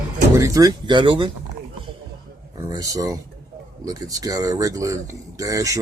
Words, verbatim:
twenty-three, you got it open? All right, so look, it's got a regular dash